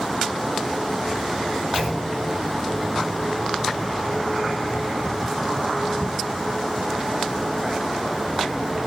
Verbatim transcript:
(no speech)